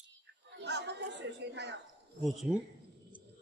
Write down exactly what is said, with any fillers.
啊，喝口水，水他要。不足。